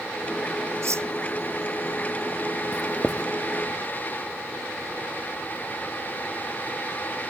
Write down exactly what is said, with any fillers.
(no speech)